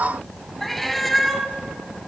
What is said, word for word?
(no speech)